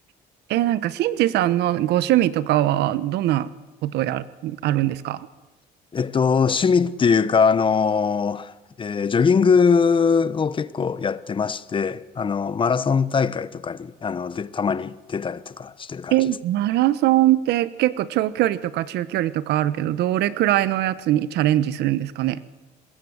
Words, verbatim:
え、なんか、しんじさんのご趣味とかはどんなことをや、あるんですか？えっと、趣味っていうか、あの、えージョギングを結構やってまして、あの、マラソン大会とかに、あの、で、たまに出たりとかしてる感え、じです。マラソンって結構長距離とか中距離とかあるけど、どれくらいのやつにチャレンジするんですかね？